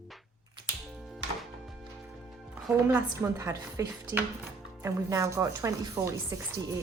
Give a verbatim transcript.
Home last month had fifty, and we've now got twenty, forty, sixty, eighty.